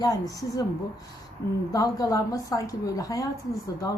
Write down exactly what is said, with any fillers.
Yani sizin bu dalgalanma sanki böyle hayatınızda dalgalanma